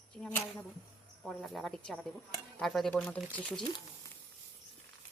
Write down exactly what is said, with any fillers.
চিনি আমি আগে দেবো, পরে লাগলে আবার দেখছি আবার দেবো। তারপরে দেবো ওর মধ্যে হচ্ছে সুজি,